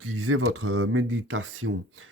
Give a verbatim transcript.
utilisez votre méditation.